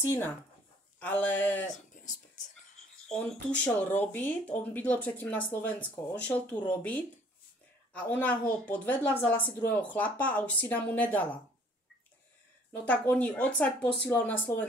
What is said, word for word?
syna, ale on tu šel robiť, on bydlel předtím na Slovensku, on šel tu robiť a ona ho podvedla, vzala si druhého chlapa a už syna mu nedala. No tak oni odsaď posílal na Slovensku.